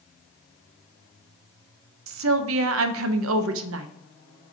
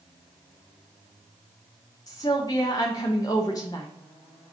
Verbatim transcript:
Sylvia, I'm coming over tonight.